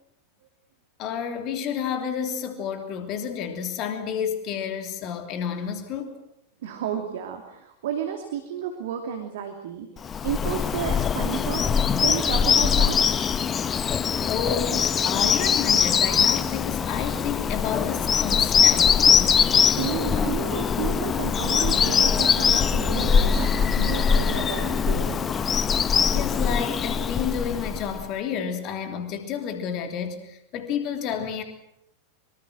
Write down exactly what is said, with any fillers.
Or we should have this support group, isn't it? The Sunday Scares uh, Anonymous group. Oh, yeah. Well, you know, speaking of work anxiety, influencers themselves often talk about burnout. Oh, are you reminded right now? Because I think about this constantly. Yes, like I've been doing my job for years. I am objectively good at it, but people tell me